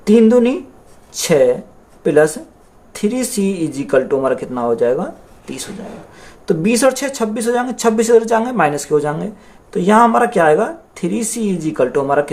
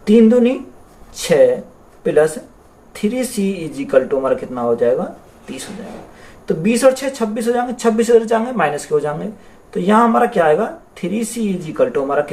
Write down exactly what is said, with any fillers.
तीन दूनी छः plus three C is equal to हमारा कितना हो जाएगा, तीस हो जाएगा। तो बीस और छः छब्बीस हो जाएंगे, छब्बीस हो जाएंगे माइनस के हो जाएंगे, तो यहाँ हमारा क्या आएगा, three C is equal to हमारा